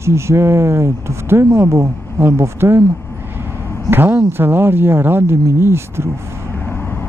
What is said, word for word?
Ci się tu w tym albo, albo w tym. Kancelaria Rady Ministrów.